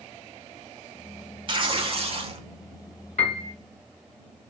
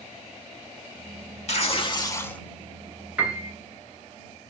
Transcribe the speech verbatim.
(no speech)